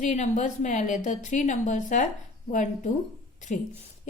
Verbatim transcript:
Three numbers मिळाले. The three numbers R one two three.